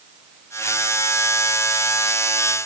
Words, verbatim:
(no speech)